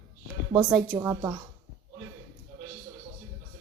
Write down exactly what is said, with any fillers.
Bon, ça ne tuera pas.